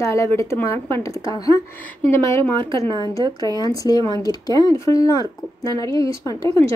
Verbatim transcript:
அளவெடுத்து மார்க் பண்ணுறதுக்காக இந்த மாதிரி மார்க்கர் நான் வந்து க்ரையான்ஸ்லேயே வாங்கியிருக்கேன். இது ஃபுல்லாக இருக்கும். நான் நிறைய யூஸ் பண்ணிட்டேன். கொஞ்சம்